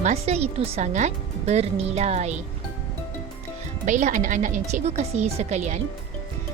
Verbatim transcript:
masa itu sangat bernilai. Baiklah anak-anak yang cikgu kasihi sekalian,